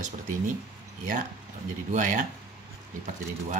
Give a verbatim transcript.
seperti ini ya, jadi dua ya, lipat jadi dua.